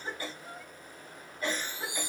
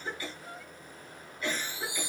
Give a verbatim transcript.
(no speech)